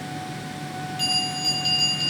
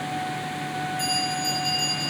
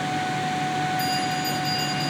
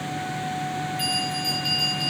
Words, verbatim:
(no speech)